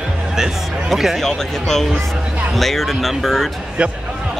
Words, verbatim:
this. You okay. can see all the hippos layered and numbered. Yep.